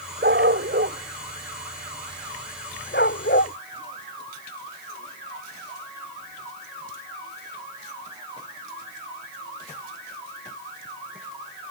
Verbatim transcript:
(no speech)